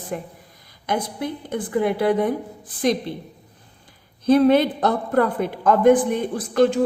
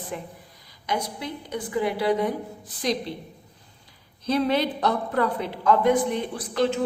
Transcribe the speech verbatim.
say H P is greater than C P. He made a profit. Obviously उसको जो